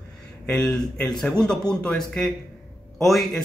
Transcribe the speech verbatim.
El, el segundo punto es que hoy es